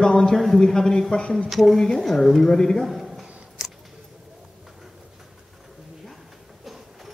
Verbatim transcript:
Volunteering, do we have any questions before we begin, or are we ready to go?